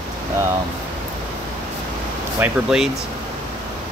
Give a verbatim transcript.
um, wiper blades.